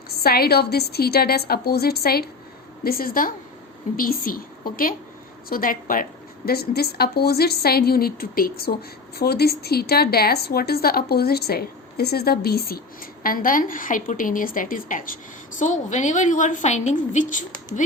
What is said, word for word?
side of this theta dash, opposite side, this is the B C. Okay, so that part, this this opposite side you need to take. So for this theta dash, what is the opposite side? This is the B C, and then hypotenuse, that is H. So whenever you are finding which which